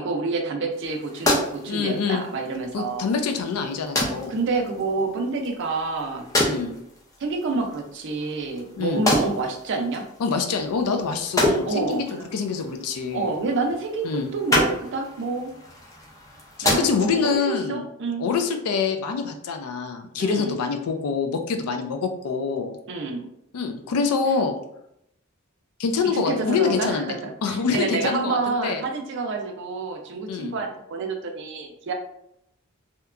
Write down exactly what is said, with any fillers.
꼭 우리의 단백질 보충 보충된다 음, 음. 막 이러면서. 그 단백질 장난 아니잖아요. 근데 그거 번데기가 음. 생긴 것만 그렇지 먹으면 음. 너무 맛있지 않냐? 어 맛있지 않냐? 어 나도 맛있어. 어. 생긴 게 좀 그렇게 생겨서 그렇지. 어 근데 나는 생긴 음. 것도 뭐 딱 뭐. 그치 우리는 응. 어렸을 때 많이 봤잖아. 길에서도 응. 많이 보고 먹기도 많이 먹었고. 응. 응. 그래서 괜찮은 것 같아. 우리는 괜찮은데. 우리는 네, 괜찮은 것 같은데. 사진 찍어가지고 중국 응. 친구한테 보내줬더니 기아